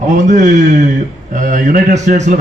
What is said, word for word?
அவன் வந்து யுனைடெட் ஸ்டேட்ஸில்